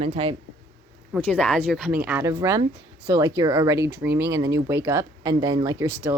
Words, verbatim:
type, which is as you're coming out of R E M. So like you're already dreaming and then you wake up and then like you're still